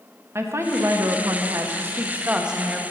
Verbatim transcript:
I find the writer upon the head who speaks thus in their